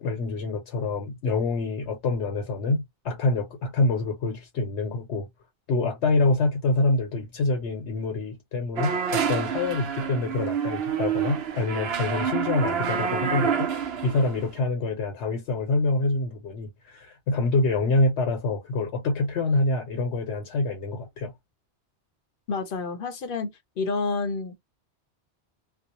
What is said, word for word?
말씀 주신 것처럼 영웅이 어떤 면에서는 악한 역, 악한 모습을 보여줄 수도 있는 거고, 또 악당이라고 생각했던 사람들도 입체적인 인물이기 때문에 어떤 사연이 있기 때문에 그런 악당이 됐다거나, 아니면 단순히 순수한 악이다라고 하더라도 이 사람이 이렇게 하는 거에 대한 당위성을 설명을 해주는 부분이 감독의 역량에 따라서 그걸 어떻게 표현하냐 이런 거에 대한 차이가 있는 것 같아요. 맞아요. 사실은 이런